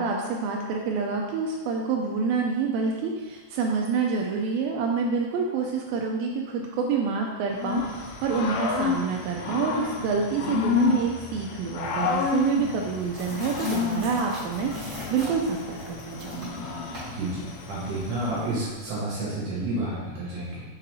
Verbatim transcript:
आपसे बात करके लगा कि उस पल को भूलना नहीं बल्कि समझना ज़रूरी है। अब मैं बिल्कुल कोशिश करूँगी कि खुद को भी माफ़ कर पाऊँ और उनका सामना कर पाऊँ और उस गलती से जो है मैं एक सीख लूँ। अगर ऐसे में भी कभी उलझन है तो दोबारा आपको मैं बिल्कुल संपर्क करना चाहूँगी। जी, आप देखना आप इस समस्या से जल्दी बाहर निकल जाएँगे।